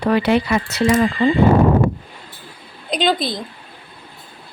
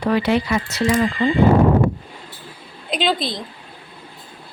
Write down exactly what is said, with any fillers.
তো এটাই খাচ্ছিলাম এখন। এগুলো কি?